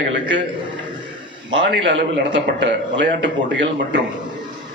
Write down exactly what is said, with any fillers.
எங்களுக்கு மாநில அளவில் நடத்தப்பட்ட விளையாட்டுப் போட்டிகள் மற்றும்